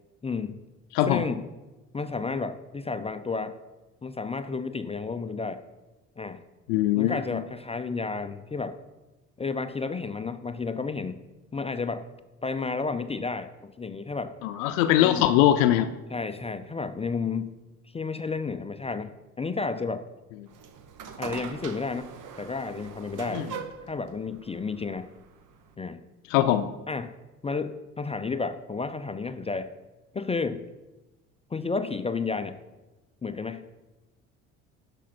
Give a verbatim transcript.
อืมซึ่งครับผมมันสามารถแบบปีศาจบางตัวมันสามารถทะลุมิติมายังโลกมนุษย์ได้อ่าอืมันก็อาจจะแบบคมล้ายๆวิญญาณที่แบบเออบางทีเราก็เห็นมันเนาะบางทีเราก็ไม่เห็นมันอาจจะแบบไปมาระหว่างมิติได้ผมคิดอย่างนี้ถ้าแบบอ๋อก็คือเป็นโลกสองโลกใช่ไหมครับใช่ใช่ถ้าแบบในมุมที่ไม่ใช่เรื่องเหนือธรรมชาตินะอันนี้ก็อาจจะแบบอืมอาจจะยังพิสูจน์ไม่ได้นะแต่ก็อาจจะมีความเป็นไปได้อืมถ้าแบบมันมีผีมันมีจริงนะอ่า ครับผมอ่ะมาคำถามนี้ดีกว่าผมว่าคำถามนี้น่าสนใจก็คือคุณคิดว่าผีกับวิญญาณเนี่ยเหมือนกันไหม